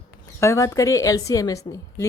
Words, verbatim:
હવે વાત કરીએ એલસીએમએસની,